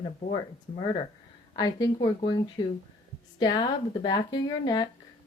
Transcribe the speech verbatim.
an abort. It's murder. I think we're going to stab the back of your neck